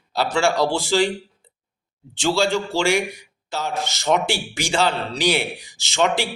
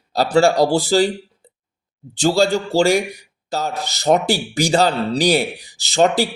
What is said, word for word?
আপনারা অবশ্যই যোগাযোগ করে তার সঠিক বিধান নিয়ে সঠিক